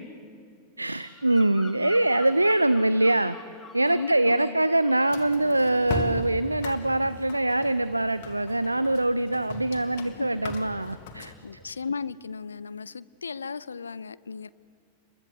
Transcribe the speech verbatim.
ம். இல்ல அதுவே நம்ம இல்லையா? எனக்கு கண்டிப்பா. எனக்காக நான் வந்து என்ன நான் பாராட்டுறேன்னா, யார் என்ன பாராட்டுறாங்க? நானும் ரவுடி தான் அப்படின்னு நான் நினைக்க வேண்டாமா? நிச்சயமா நிக்கணுங்க. நம்மள சுத்தி எல்லாரும் சொல்லுவாங்க. நீங்க